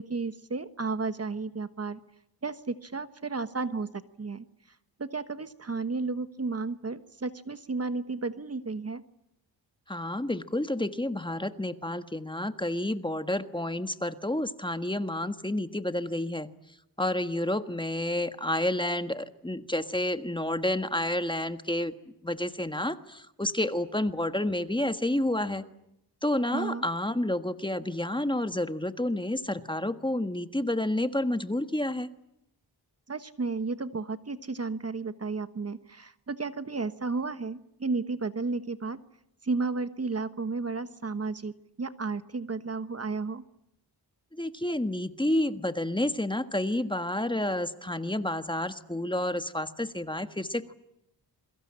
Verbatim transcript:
कि इससे आवाजाही, व्यापार या शिक्षा फिर आसान हो सकती है। तो क्या कभी स्थानीय लोगों की मांग पर सच में सीमा नीति बदल ली गई है? हाँ, बिल्कुल। तो देखिए भारत नेपाल के ना कई बॉर्डर पॉइंट्स पर तो स्थानीय मांग से नीति बदल गई है। और यूरोप में आयरलैंड अ, न- जैसे नॉर्डर्न आयरलैंड के वजह से ना उसके ओपन बॉर्डर में भी ऐसे ही हुआ है। तो ना हाँ, आम लोगों के अभियान और जरूरतों ने सरकारों को नीति बदलने पर मजबूर किया है। सच में ये तो बहुत ही अच्छी जानकारी बताई आपने। तो क्या कभी ऐसा हुआ है कि नीति बदलने के बाद सीमावर्ती इलाकों में बड़ा सामाजिक या आर्थिक बदलाव हो आया हो? देखिए नीति बदलने से ना कई बार अ, स्थानीय बाजार, स्कूल और स्वास्थ्य सेवाएं फिर से